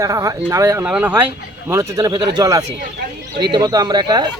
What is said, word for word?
নাড়ানো হয় মনে হচ্ছে যেন ভেতরে জল আছে। রীতিমতো আমরা একটা